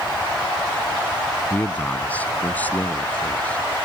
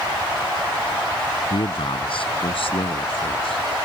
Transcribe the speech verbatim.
Nearby, there's slower chase.